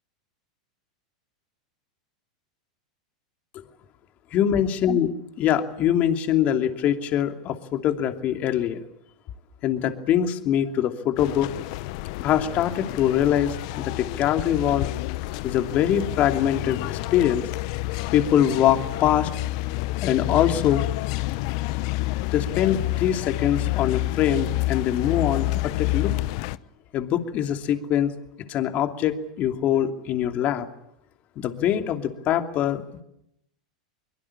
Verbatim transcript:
You mentioned, yeah, you mentioned the literature of photography earlier, and that brings me to the photo book. I have started to realize that a gallery wall is a very fragmented experience. People walk past, and also they spend three seconds on a frame and they move on. But a look, a book is a sequence, it's an object you hold in your lap. The weight of the paper,